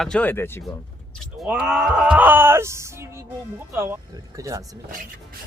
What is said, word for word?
닥쳐야 돼 지금. 와, 씨 이거 무겁다. 크진 않습니다.